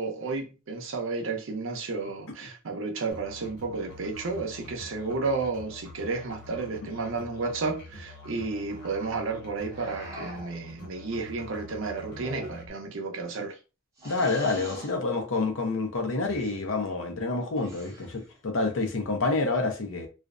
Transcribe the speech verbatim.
Hoy pensaba ir al gimnasio, aprovechar para hacer un poco de pecho, así que seguro si querés más tarde te estoy mandando un WhatsApp y podemos hablar por ahí para que me, me guíes bien con el tema de la rutina y para que no me equivoque al hacerlo. Dale, dale, o si no podemos con- con- coordinar y vamos, entrenamos juntos, ¿viste? Yo total estoy sin compañero ahora, así que